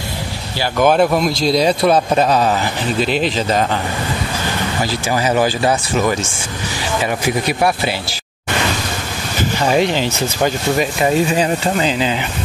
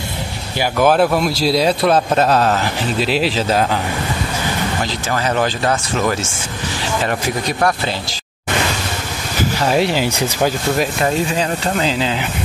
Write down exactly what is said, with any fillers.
E agora vamos direto lá para a igreja da onde tem o relógio das flores. Ela fica aqui para frente. Aí, gente, vocês podem aproveitar e ir vendo também, né?